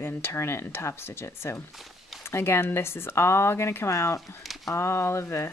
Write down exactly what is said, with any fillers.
then turn it and top stitch it. So again, this is all going to come out, all of this.